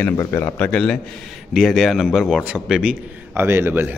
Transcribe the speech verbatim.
Number पर रब्ता कर लें। दिया गया नंबर व्हाट्सएप पे भी अवेलेबल है।